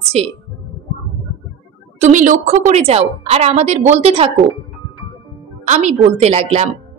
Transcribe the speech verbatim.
হচ্ছে। তুমি লক্ষ্য করে যাও আর আমাদের বলতে থাকো। আমি বলতে লাগলাম,